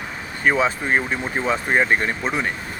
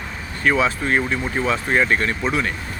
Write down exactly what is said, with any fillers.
ही वास्तू एवढी मोठी वास्तू या ठिकाणी पडू नये.